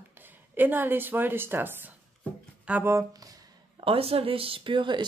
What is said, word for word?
Innerlich wollte ich das, aber äußerlich spüre ich